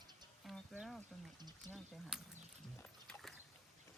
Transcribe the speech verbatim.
ออกแล้วตัวนี้ย่างไปหา